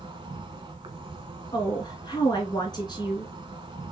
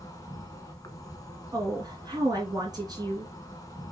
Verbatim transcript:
Oh, how I wanted you!